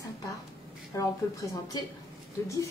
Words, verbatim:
sympa. Alors on peut le présenter de différentes